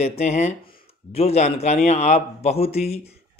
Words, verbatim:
देते हैं जो जानकारियां आप बहुत ही